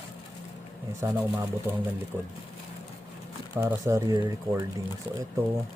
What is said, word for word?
eh, sana umabot to hanggang likod para sa rear recording. So ito